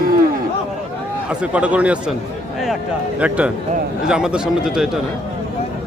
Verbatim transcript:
আজকে কটা করে নিয়ে আসছেন? একটা। এই যে আমাদের সামনে যেটা, এটা না?